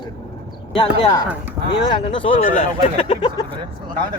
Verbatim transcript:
Yan kaya. Ini kan kena solo lah.